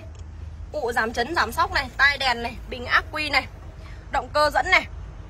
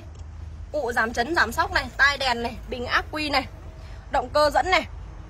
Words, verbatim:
Ụ giảm chấn giảm sóc này, tai đèn này, bình ắc quy này, động cơ dẫn này,